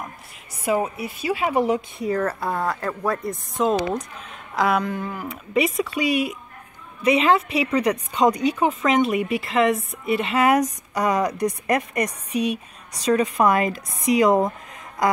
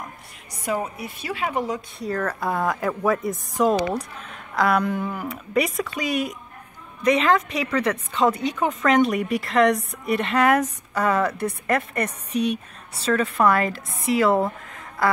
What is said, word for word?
So if you have a look here uh, at what is sold, um, basically they have paper that's called eco-friendly because it has uh, this F S C certified seal